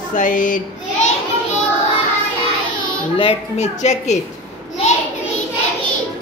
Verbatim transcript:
Side. Let me go outside. Let me check it. Let me check it.